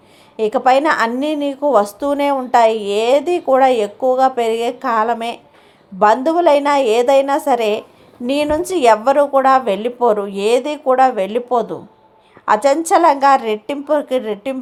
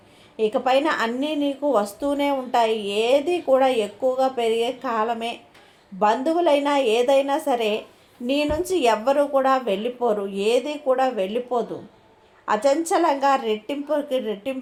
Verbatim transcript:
ఇకపైన అన్నీ నీకు వస్తూనే ఉంటాయి. ఏది కూడా ఎక్కువగా పెరిగే కాలమే. బంధువులైనా ఏదైనా సరే నీ నుంచి ఎవ్వరూ కూడా వెళ్ళిపోరు, ఏది కూడా వెళ్ళిపోదు. అచంచలంగా రెట్టింపుకి రెట్టింపు